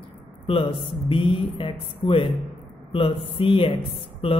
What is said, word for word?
plus b x square plus c x plus